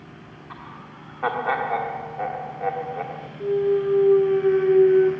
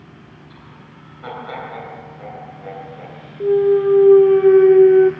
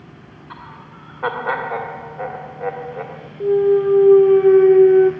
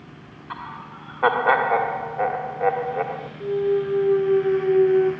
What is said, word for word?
(no speech)